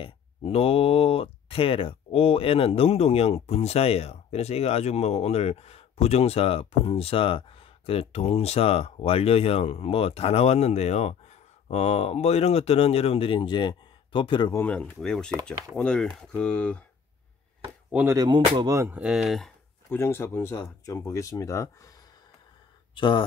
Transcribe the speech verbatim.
노테르, 오에는 능동형 분사예요. 그래서 이거 아주 뭐 오늘 부정사, 분사, 동사, 완료형 뭐 다 나왔는데요. 어, 뭐 이런 것들은 여러분들이 이제 도표를 보면 외울 수 있죠. 오늘 그 오늘의 문법은 에, 부정사, 분사 좀 보겠습니다. 자.